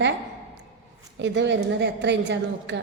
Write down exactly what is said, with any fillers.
ഇത് വരുന്നത് എത്ര ഇഞ്ചാണ് നോക്കുക.